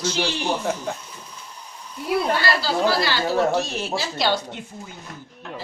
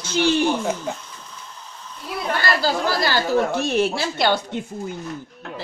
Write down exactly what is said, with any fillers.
Guarda, sono pagato, chi? Non che ho schifui.